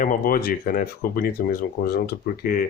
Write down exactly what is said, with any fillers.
É uma boa dica, né? Ficou bonito mesmo o conjunto, porque